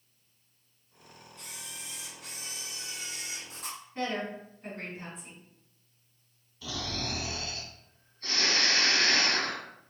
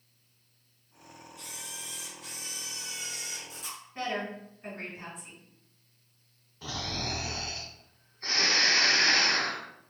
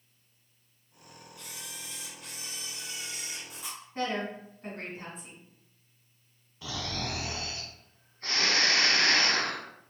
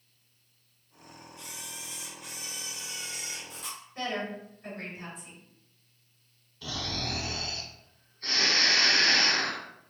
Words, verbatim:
Better, agreed Patsy.